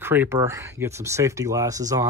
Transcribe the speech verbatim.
creeper, get some safety glasses on.